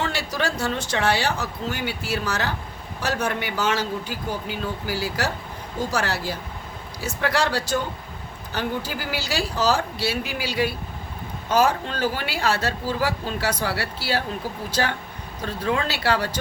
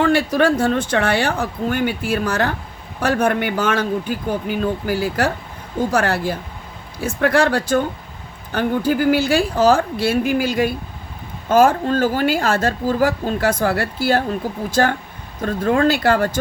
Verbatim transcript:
ने तुरंत धनुष चढ़ाया और कुएं में तीर मारा। पल भर में बाण अंगूठी को अपनी नोक में लेकर ऊपर आ गया। इस प्रकार बच्चों अंगूठी भी मिल गई और गेंद भी मिल गई और उन लोगों ने आदरपूर्वक उनका स्वागत किया, उनको पूछा। तो द्रोण ने कहा, बच्चों